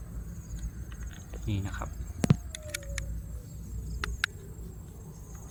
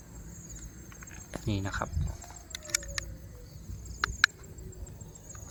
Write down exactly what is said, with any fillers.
นี่นะครับ